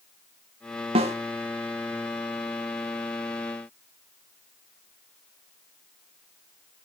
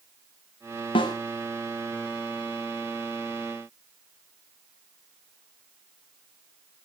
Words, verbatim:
(no speech)